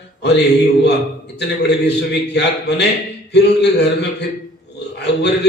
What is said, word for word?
और यही हुआ, इतने बड़े विश्वविख्यात बने। फिर उनके घर में फिर वर्ग